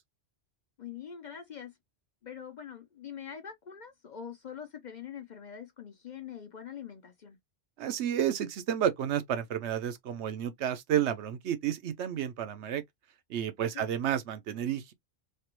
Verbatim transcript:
Muy bien, gracias. Pero bueno, dime, ¿hay vacunas o solo se previenen enfermedades con higiene y buena alimentación? Así es, existen vacunas para enfermedades como el Newcastle, la bronquitis y también para Marek. Y pues Ujú. además mantener higiene